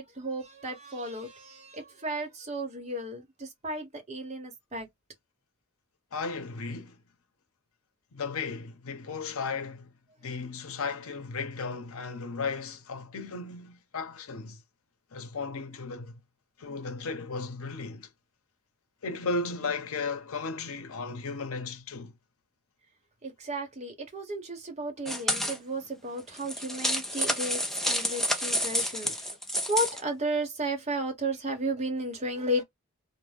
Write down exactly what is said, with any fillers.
hope that followed. It felt so real, despite the alien aspect. I agree. The way they portrayed the societal breakdown and the rise of different factions responding to the to the threat was brilliant. It felt like a commentary on human nature too. Exactly. It wasn't just about aliens, it was about how humanity reacts under extreme pressure. What other sci fi authors have you been enjoying lately?